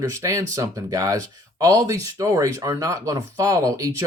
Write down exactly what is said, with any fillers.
Understand something, guys. All these stories are not going to follow each